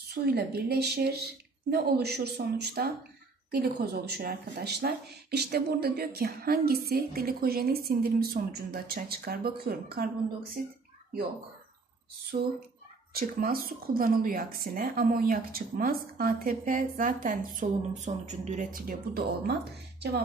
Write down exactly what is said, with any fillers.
suyla birleşir ve oluşur sonuçta. Glikoz oluşur arkadaşlar. İşte burada diyor ki hangisi glikojenin sindirimi sonucunda açığa çıkar? Bakıyorum, karbondioksit yok. Su çıkmaz. Su kullanılıyor aksine. Amonyak çıkmaz. A T P zaten solunum sonucunda üretiliyor. Bu da olmaz. Cevap